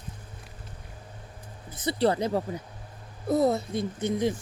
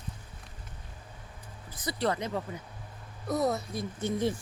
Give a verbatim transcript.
สุดยอดเลยบอกคุณนะโอ้ดินดินลื่น